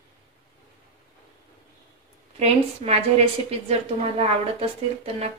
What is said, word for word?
friends, माझ्या recipes जर तुम्हाला आवडत असतील तर नक्की